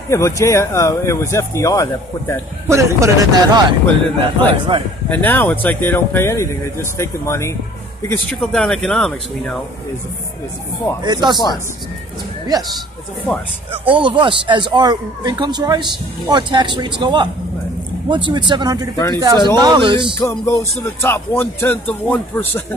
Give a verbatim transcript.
Yeah, but J, uh, it was F D R that put that put it put it in that high. Put it in that place, right? And now it's like they don't pay anything; they just take the money because trickle down economics, we know, is is a farce. It does. Farce. Yes, it's a farce. All of us, as our incomes rise, yeah. our tax rates go up. Right. Once you hit seven hundred and fifty thousand dollars, all the income goes to the top one tenth of one percent.